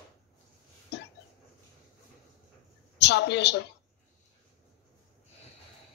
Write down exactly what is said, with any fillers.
छाप लिया सर।